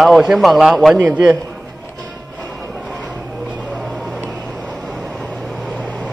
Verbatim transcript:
好，我先绑了，晚点见。